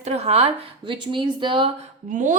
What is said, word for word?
Netrahar, which means the most